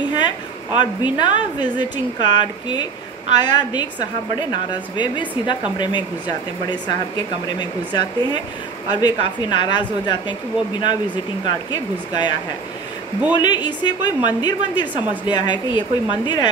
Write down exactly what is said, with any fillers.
है और बिना विजिटिंग कार्ड के आया देख साहब बड़े नाराज हुए। वे सीधा कमरे में घुस जाते हैं, बड़े साहब के कमरे में घुस जाते हैं और वे काफ़ी नाराज़ हो जाते हैं कि वो बिना विजिटिंग कार्ड के घुस गया है। बोले इसे कोई मंदिर मंदिर समझ लिया है कि ये कोई मंदिर है